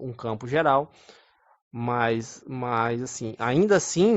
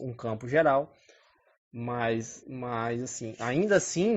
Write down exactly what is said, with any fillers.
um campo geral, mas, mas assim, ainda assim,